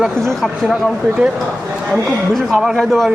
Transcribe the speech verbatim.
কিছুই খাচ্ছি না, কারণ পেটে আমি খুব বেশি খাবার খাইতে পারি।